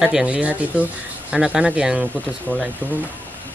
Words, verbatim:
Yang lihat itu anak-anak yang putus sekolah itu